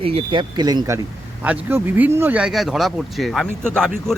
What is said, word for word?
এই যে ট্যাপ কেলেঙ্কারি আজকেও বিভিন্ন জায়গায় ধরা পড়ছে। আমি তো দাবি করি